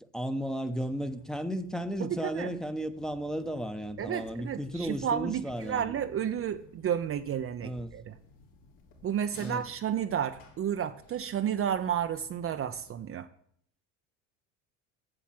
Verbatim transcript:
almalar, gömme, kendi kendi Tabii ritüelleri ve tabii. kendi yapılanmaları da var yani, Evet, tamamen bir evet. kültür Şifalı oluşturmuşlar yani. bitkilerle ölü gömme Evet. gelenekleri. Bu mesela Evet. Şanidar, Irak'ta Şanidar mağarasında rastlanıyor.